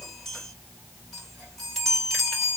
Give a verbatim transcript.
(no speech)